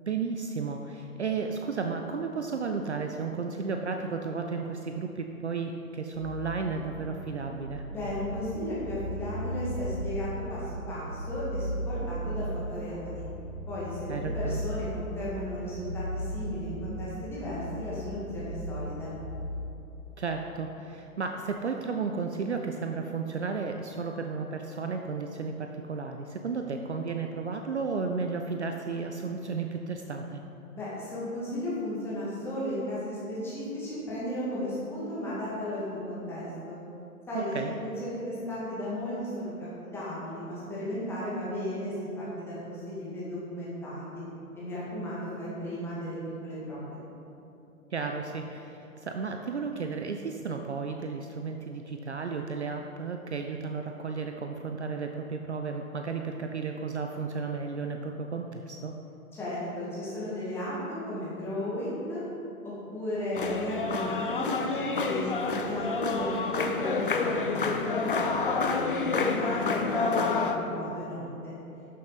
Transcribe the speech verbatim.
Benissimo. E scusa, ma come posso valutare se un consiglio pratico trovato in questi gruppi poi che sono online è davvero affidabile? Beh, un consiglio è più affidabile se è spiegato passo passo e supportato da foto reali. Poi, se Hai più ragione. persone confermano risultati simili in contesti diversi, la soluzione è solida. Certo, ma se poi trovo un consiglio che sembra funzionare solo per una persona in condizioni particolari, secondo te conviene provarlo o è meglio affidarsi a soluzioni più testate? Beh, se un consiglio funziona solo in casi specifici, prendilo come spunto ma adattalo al tuo contesto. Sai, le Ok. soluzioni testate da molti sono più affidabili, ma sperimentare va bene se parti da consigli ben documentati e mi raccomando, fai prima delle piccole prove. Chiaro, sì. Sa- ma ti volevo chiedere, esistono poi degli strumenti digitali o delle app che aiutano a raccogliere e confrontare le proprie prove, magari per capire cosa funziona meglio nel proprio contesto? Certo, ci sono delle app come Growit oppure Learning che raccolgono tutte le tue prove e ti aiutano a confrontare le tue prove nuove e note.